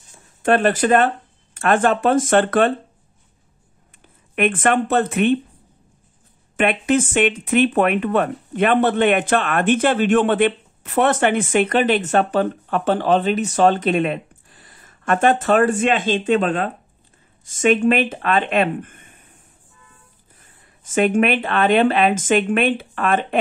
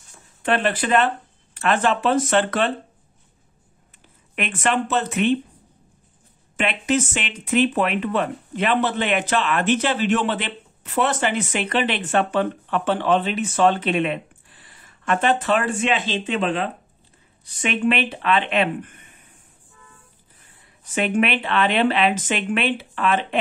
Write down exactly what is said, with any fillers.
तर लक्ष द्या, आज आपण circle example three practice set three point one यामधलं याच्या आधीच्या व्हिडिओमध्ये फर्स्ट आणि सेकंड एक्झाम्पल आपण ऑलरेडी सॉल्व केलेले आहेत. आता थर्ड जे आहे ते बघा, segment R M segment R M and segment R